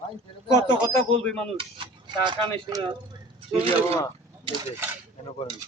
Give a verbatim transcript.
কত কথা বলবি মানুষ, তা কানে শুনে